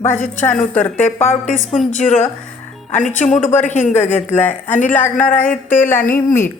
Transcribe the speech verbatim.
भाजीत छान उतरते। पाव टीस्पून जिरं आणि चिमूटभर हिंग घेतला आहे आणि लागणार आहे तेल आणि मीठ।